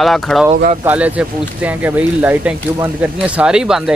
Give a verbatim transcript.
वाला खड़ा होगा, काले से पूछते हैं कि भाई लाइटें क्यों बंद करती हैं, सारी बंद है।